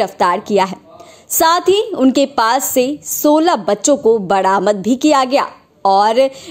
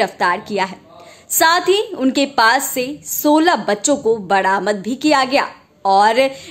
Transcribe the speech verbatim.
गिरफ्तार किया है। साथ ही उनके पास से सोलह बच्चों को बरामद भी किया गया और